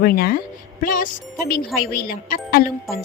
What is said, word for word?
na, plus tabing highway lang at along